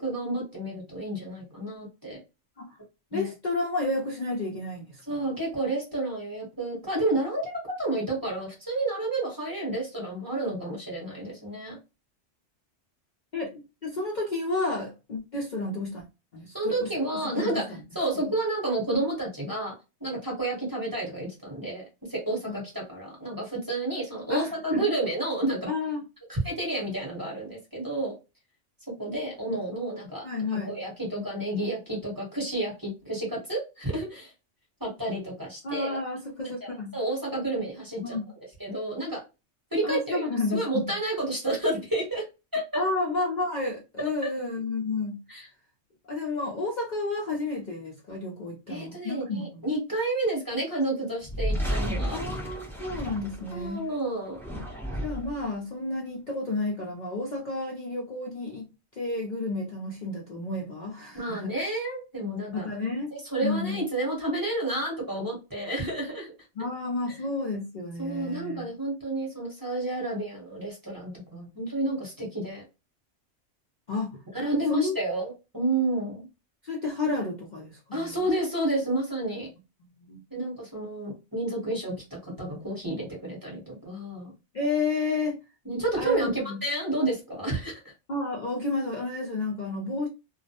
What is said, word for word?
く頑張ってみるといいんじゃないかなって。レストランは予約しないといけないんですか？そう、結構レストラン予約か、でも並んでる方もいたから、普通に並べば入れるレストランもあるのかもしれないですね。え、で、その時は、レストランどうしたんですか？その時は、なんか、そう、そこはなんかもう子供たちが、なんかたこ焼き食べたいとか言ってたんで、大阪来たから、なんか普通にその大阪グルメの、なんかカフェテリアみたいなのがあるんですけど、そこで、おのおの、なんか、たこ焼きとかネギ焼きとか、串焼き、串カツ買ったりとかして、ああ、そっかそっか。大阪グルメに走っちゃったんですけど、なんか、振り返ってみるとすごいもったいないことしたなっていう。ああ、まあまあ、うんうんうんうん。あ、でも、大阪は初めてですか？旅行行ったの。えっとね、にかいめですかね、家族として行ったのは。ああ、そうなんですね。じゃあまあ、そんなに行ったことないから、まあ、大阪に旅行に行ってグルメ楽しんだと思えば。まあね、でもなんか、ね、それはね、いつでも食べれるなとか思って。ああ、まあそうですよね。そう、なんかね、本当にそのサウジアラビアのレストランとか、本当になんか素敵で。あ、並んでましたよ。うん。それってハラルとかですか？あ、そうです、そうです、まさに。で、なんかその民族衣装着た方がコーヒー入れてくれたりとか。ええー。ね、ちょっと興味湧きません？どうですか？あ、湧きます。あれですよ、なんかあの帽